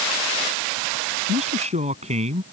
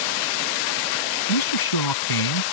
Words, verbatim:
Mister Shaw came